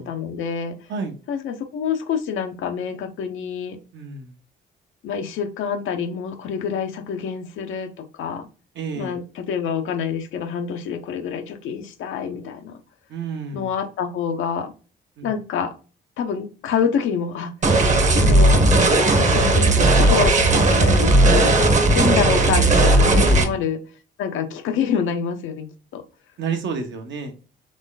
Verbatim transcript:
たので、はい。確かにそこも少しなんか明確に、まあ、いっしゅうかんあたりもうこれぐらい削減するとか、まあ、ええ。例えばわかんないですけど、半年でこれぐらい貯金したいみたいなうーん。のはあった方が、うん。なんか、多分買う時にも、あ、今やらなきゃいけないと思って、これでいいんだろうかみたいな不安になる、なんかきっかけにもなりますよね、きっと。なりそうですよね。